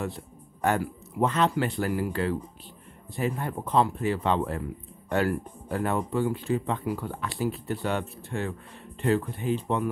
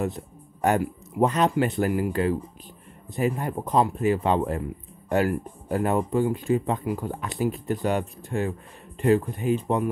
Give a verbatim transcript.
um, what happened with Lyndon Goats? The same people can't play without him, and and I'll bring him straight back in because I think he deserves to, too, because he's one.